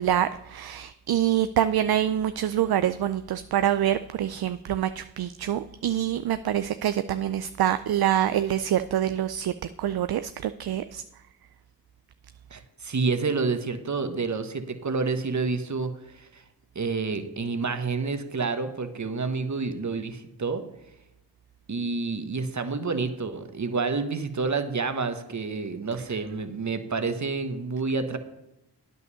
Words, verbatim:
Y también hay muchos lugares bonitos para ver, por ejemplo Machu Picchu, y me parece que allá también está la, el desierto de los siete colores, creo que es. Sí, ese de los desiertos de los siete colores sí lo he visto eh, en imágenes, claro, porque un amigo vi- lo visitó y, y está muy bonito. Igual visitó las llamas que, no sé, me, me parecen muy atractivas